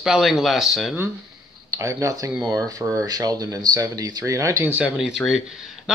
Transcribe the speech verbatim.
Spelling lesson. I have nothing more for Sheldon in seventy-three. nineteen seventy-three.